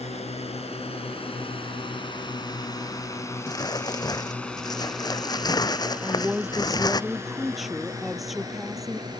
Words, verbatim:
Was this lovely creature of surpassing